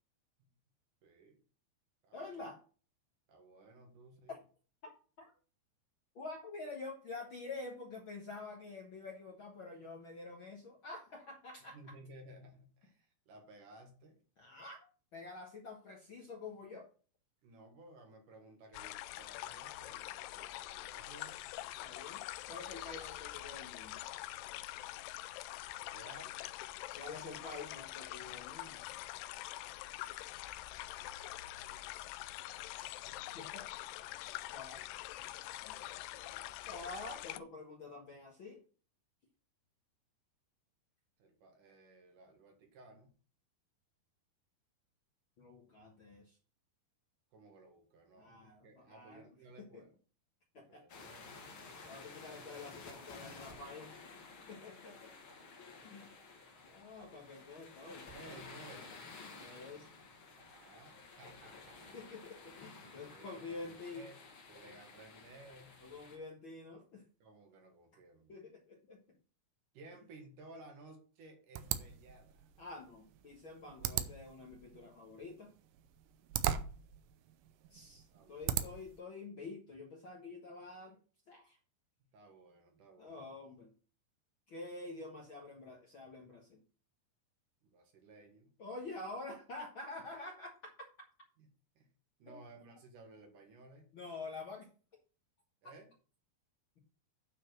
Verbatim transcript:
Sí. ¿Es verdad? Está bueno, tú sí. Guau, mira, yo la tiré porque pensaba que me iba a equivocar, pero yo me dieron eso. La pegaste. Ah, pégala así tan preciso como yo. No, pues me pregunta que... ¿Cuál es el país más pequeño del mundo? ¿Cuál es el país más pequeño del mundo? Ah, eso pregunta también así. El, eh, la, el Vaticano. No buscaste eso. ¿Cómo que lo busca? No, ah, que, ah, no, pues, no le puedo. Ah, para que todo está bien. Confío en ti. No confío en ti, ¿no? ¿Cómo que no confío en ti? ¿Quién pintó La Noche Estrellada? Ah, no. Vincent Van Gogh, esa es una de mis pinturas favoritas. Estoy, estoy, estoy invicto. Yo pensaba que yo estaba... Está bueno, está bueno. No, hombre. ¿Qué idioma se habla en, Bra se habla en Brasil? Brasileño. Oye, ahora... No, en Brasil se habla el español, ¿eh? No, la vaca... ¿Eh?